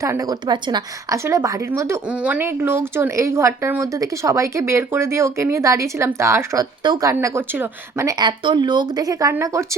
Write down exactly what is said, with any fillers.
ঠান্ডা করতে পারছে না। আসলে বাড়ির মধ্যে অনেক লোকজন, এই ঘরটার মধ্যে থেকে সবাইকে বের করে দিয়ে ওকে নিয়ে দাঁড়িয়েছিলাম, তার সত্ত্বেও কান্না করছিল, মানে এত লোক দেখে কান্না করছে।